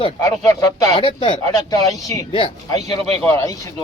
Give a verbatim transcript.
अडुसष्ट सत्तर अठ्याहत्तर अठ्याहत्तर ऐंशी ऐंशी रुपये ऐंशी